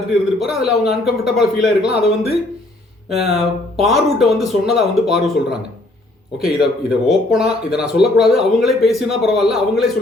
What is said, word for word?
இருந்திருப்பாரு. அதில் அவங்க அன்கம்ஃபர்டபுளாக ஃபீல் ஆகிருக்கலாம். அதை வந்து பார்வூட்டை வந்து சொன்னதாக வந்து பார்வு சொல்கிறாங்க. ஓகே, இதை இதை ஓப்பனாக இதை நான் சொல்லக்கூடாது, அவங்களே பேசினா பரவாயில்ல, அவங்களே